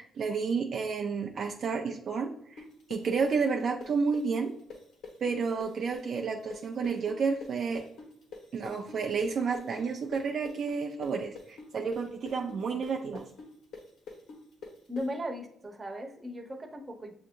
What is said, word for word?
La vi en A Star is Born y creo que de verdad actuó muy bien, pero creo que la actuación con el Joker fue, no, fue, le hizo más daño a su carrera que favores. Salió con críticas muy negativas. No me la he visto, ¿sabes? Y yo creo que tampoco